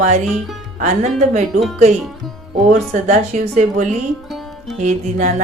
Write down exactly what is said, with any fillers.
कुमारी आनंद में डूब गई और सदाशिव से बोली, हे दीनानाथ,